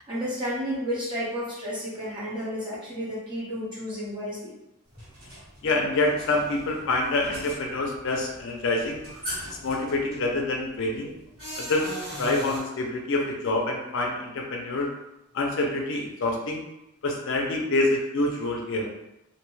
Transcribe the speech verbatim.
Understanding which type of stress you can handle is actually the key to choosing wisely. Yeah, yet some people find the entrepreneur's plus energizing, it's motivating rather than draining. Others thrive on the stability of a job and find entrepreneurial uncertainty exhausting. Personality plays a huge role here.